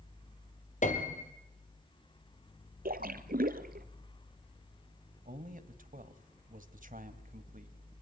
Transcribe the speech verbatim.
Only at the twelfth was the triumph complete.